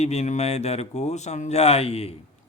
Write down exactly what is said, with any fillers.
विनिमय दर को समझाइए।